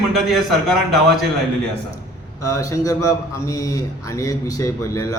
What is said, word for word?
म्हणतात हे सरकारान डावाचेर लायलेली आसा. शंकरबाब, आमी आनी एक विशय पळयलेलो